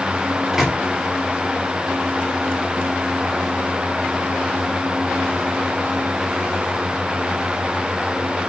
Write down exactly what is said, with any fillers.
(no speech)